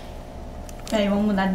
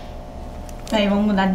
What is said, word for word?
Aí vamos mudar